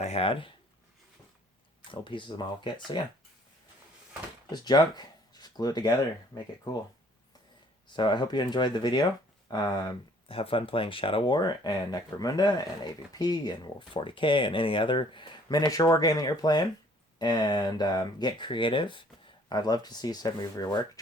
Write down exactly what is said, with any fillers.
I had. Little pieces of model kit. So yeah, just junk. Just glue it together. Make it cool. So I hope you enjoyed the video. Um, have fun playing Shadow War and Necromunda and A V P and Wolf forty K and any other miniature wargaming you're playing. And um, get creative. I'd love to see some of your work.